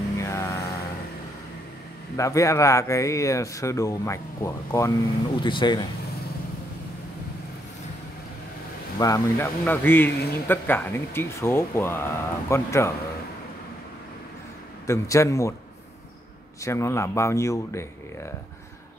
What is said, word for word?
đã vẽ ra cái sơ đồ mạch của con u tê xê này, và mình đã cũng đã ghi những tất cả những chỉ số của con trở từng chân một, xem nó là bao nhiêu để